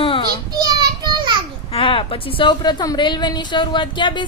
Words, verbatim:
હા પછી સૌ પ્રથમ રેલવે ની શરૂઆત ક્યાં